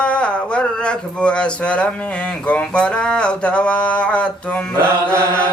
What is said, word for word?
والركب أسفل منكم ولو تواعدتم